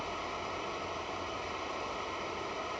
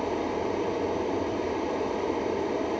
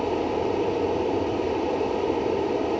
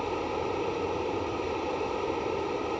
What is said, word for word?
(no speech)